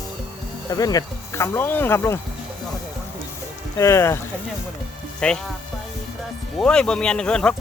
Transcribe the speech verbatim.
ตะเว้นกับคำลงคำลงเออใช่โว้ยบ่เมียนเกินพัก